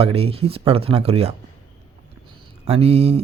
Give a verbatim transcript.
लागले हीच प्रार्थना करूया आणि